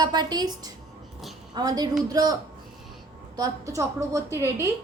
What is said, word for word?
Makeup artist আমাদের রুদ্র Dutta Chakraborty ready.